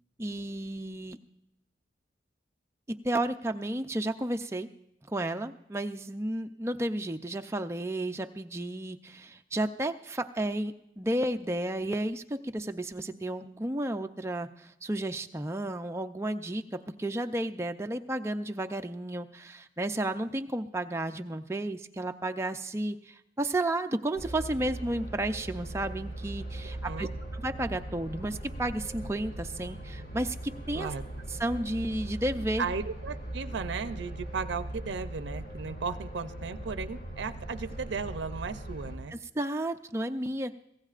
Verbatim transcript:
E e teoricamente eu já conversei com ela, mas n não teve jeito, já falei, já pedi, já até fa eh, dei a ideia e é isso que eu queria saber se você tem alguma outra sugestão, alguma dica, porque eu já dei a ideia dela ir pagando devagarinho, né, se ela não tem como pagar de uma vez, que ela pagasse parcelado, como se fosse mesmo um empréstimo, sabe, em que a pessoa Uhum. não vai pagar todo, mas que pague cinquenta, cem, mas que tenha a Claro. sensação de de dever. A expectativa, né, de de pagar o que deve, né, que não importa em quanto tempo, porém é a a dívida é dela, ela não é sua, né. Exato, não é minha.